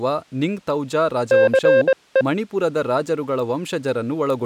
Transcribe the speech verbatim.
ನಿಂಗ್ತೌಜ ರಾಜವಂಶವು ಮಣಿಪುರದ ರಾಜರುಗಳ ವಂಶಜರನ್ನು ಒಳಗೊಂಡಿದೆ.